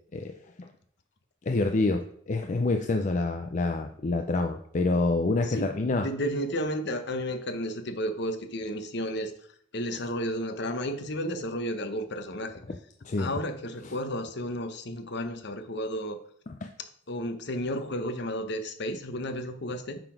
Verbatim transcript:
Eh, es divertido, es, es muy extensa la, la, la trama, pero una vez que Sí, de- termina, definitivamente a, a mí me encantan ese tipo de juegos que tienen misiones, el desarrollo de una trama, inclusive el desarrollo de algún personaje. sí. Ahora que recuerdo, hace unos cinco años habré jugado un señor juego llamado Dead Space. ¿Alguna vez lo jugaste?